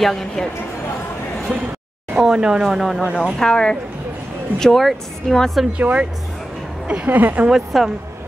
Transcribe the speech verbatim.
young and hip. Oh no no no no no. Power. Jorts. You want some jorts? And with some